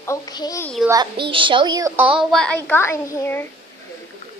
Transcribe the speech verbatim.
Okay, let me show you all what I got in here.